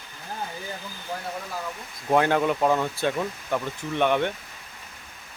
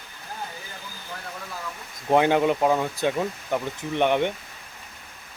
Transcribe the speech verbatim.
গয়নাগুলো পরানো হচ্ছে এখন, তারপরে চুল লাগাবে।